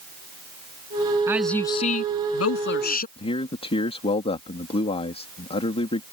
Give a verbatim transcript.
As you see, both are shot. Here the tears welled up in the blue eyes and utterly